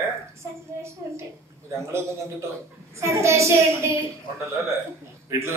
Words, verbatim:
സന്തോഷമുണ്ട്. ഞങ്ങളൊന്നും കണ്ടിട്ടോ? സന്തോഷമുണ്ട്.